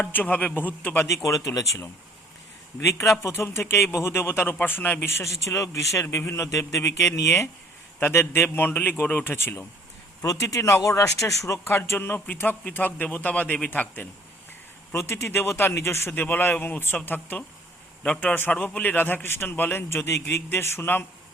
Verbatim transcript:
অনিবার্যভাবে বহুত্ববাদী করে তুলেছিল। গ্রিকরা প্রথম থেকেই বহুদেবতার উপাসনায় বিশ্বাসী ছিল। গ্রীসের বিভিন্ন দেবদেবীকে নিয়ে তাদের দেবমণ্ডলী গড়ে উঠেছিল। প্রতিটি নগর রাষ্ট্রের সুরক্ষার জন্য পৃথক পৃথক দেবতা বা দেবী থাকতেন। প্রতিটি দেবতার নিজস্ব দেবালয় এবং উৎসব থাকত। ডক্টর সর্বপল্লী রাধাকৃষ্ণন বলেন, যদি গ্রিকদের সুনাম